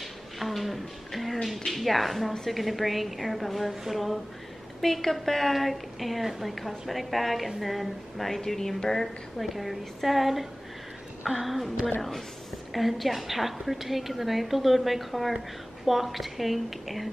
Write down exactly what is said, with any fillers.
Um, and yeah, I'm also gonna bring Arabella's little makeup bag and like cosmetic bag, and then my Dooney and Bourke, like I already said. Um, what else? And yeah, pack for tank, and then I have to load my car, walk tank, and